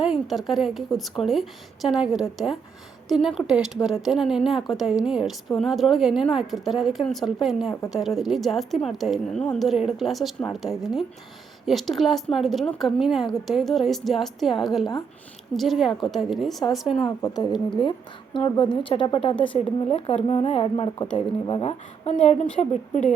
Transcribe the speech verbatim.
ಹಿಂಗೆ ತರಕಾರಿ ಹಾಕಿ ಕುದಿಸ್ಕೊಳ್ಳಿ, ಚೆನ್ನಾಗಿರುತ್ತೆ, ತಿನ್ನೋಕ್ಕೂ ಟೇಸ್ಟ್ ಬರುತ್ತೆ. ನಾನು ಎಣ್ಣೆ ಹಾಕೋತಾ ಇದ್ದೀನಿ ಎರಡು ಸ್ಪೂನು, ಅದರೊಳಗೆ ಎಣ್ಣೆನೂ ಹಾಕಿರ್ತಾರೆ, ಅದಕ್ಕೆ ನಾನು ಸ್ವಲ್ಪ ಎಣ್ಣೆ ಹಾಕೋತಾ ಇರೋದು. ಇಲ್ಲಿ ಜಾಸ್ತಿ ಮಾಡ್ತಾಯಿದ್ದೀನಿ ನಾನು, ಒಂದೂವರೆ ಎರಡು ಗ್ಲಾಸಷ್ಟು ಮಾಡ್ತಾಯಿದ್ದೀನಿ. ಎಷ್ಟು ಗ್ಲಾಸ್ ಮಾಡಿದ್ರೂ ಕಮ್ಮಿನೇ ಆಗುತ್ತೆ, ಇದು ರೈಸ್ ಜಾಸ್ತಿ ಆಗೋಲ್ಲ. ಜೀರಿಗೆ ಹಾಕೋತಾ ಇದ್ದೀನಿ, ಸಾಸಿವೆನೂ ಹಾಕೋತಾ ಇದ್ದೀನಿ. ಇಲ್ಲಿ ನೋಡ್ಬೋದು ನೀವು, ಚಟಪಟ ಅಂತ ಸಿಡಿದ ಮೇಲೆ ಕರಿಬೇವನ್ನ ಆ್ಯಡ್ ಮಾಡ್ಕೋತಾ ಇದ್ದೀನಿ. ಇವಾಗ ಒಂದು ಎರಡು ನಿಮಿಷ ಬಿಟ್ಬಿಡಿ.